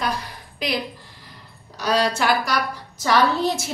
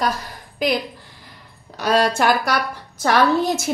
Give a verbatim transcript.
তের চার কাপ চাল নিয়েছি